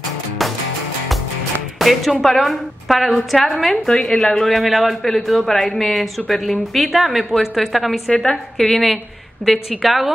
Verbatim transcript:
He hecho un parón para ducharme. Estoy en la gloria, me he lavado el pelo y todo para irme súper limpita. Me he puesto esta camiseta que viene de Chicago.